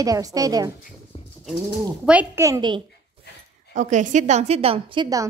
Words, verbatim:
Stay there, stay there. Ooh. Wait, Candy. Okay, sit down, sit down, sit down.